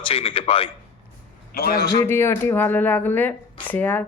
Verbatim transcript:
চেয়ে নিতে পারি। ভিডিওটি ভালো লাগলে শেয়ার